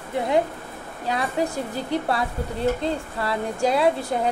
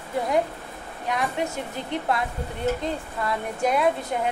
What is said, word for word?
जो है यहाँ पे शिव जी की पांच पुत्रियों के स्थान है। जया विषहरा